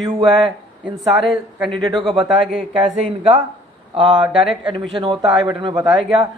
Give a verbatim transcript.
You है, इन सारे कैंडिडेटों को बताया गया कैसे इनका डायरेक्ट एडमिशन होता है, आई बटन में बताया गया।